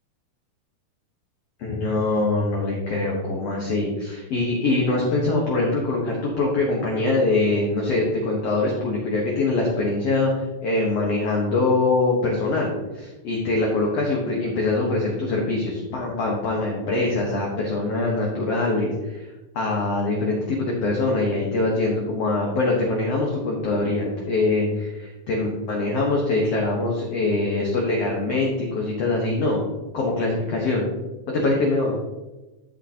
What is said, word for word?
No, no le creo, ¿cómo así? Y, y no has pensado, por ejemplo, colocar tu propia compañía de, no sé, de contadores públicos, ya que tienes la experiencia eh, manejando personal y te la colocas y, ofre- y empiezas a ofrecer tus servicios, pam, pam, pam, a empresas, a personas naturales, a diferentes tipos de personas y ahí te vas yendo como a, bueno, te manejamos tu contaduría, eh, te manejamos, te declaramos eh, esto legalmente y cositas así, no, como clasificación. ¿No te parece que es mejor?